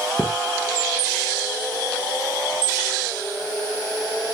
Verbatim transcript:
(no speech)